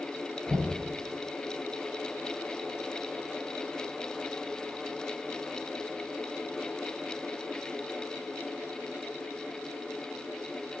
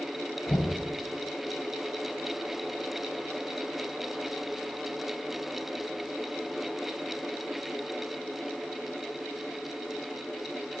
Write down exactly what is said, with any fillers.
(no speech)